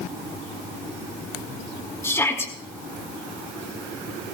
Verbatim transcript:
Start.